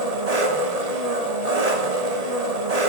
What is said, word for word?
(no speech)